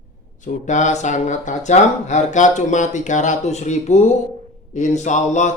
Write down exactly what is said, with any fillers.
Sudah sangat tajam, harga cuma tiga ratus ribu. Insya Allah